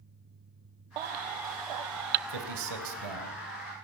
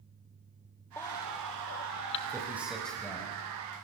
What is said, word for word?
fifty-six now.